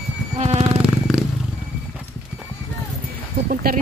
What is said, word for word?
Uh, pupunta rin